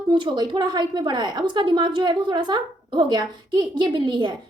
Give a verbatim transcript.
पूंछ हो गई, थोड़ा हाइट में बड़ा है, अब उसका दिमाग जो है वो थोड़ा सा हो गया कि ये बिल्ली है।